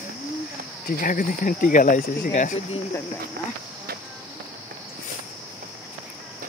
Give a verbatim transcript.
टिकाको दिन टिका लगाइसकेपछि घाँस दिन त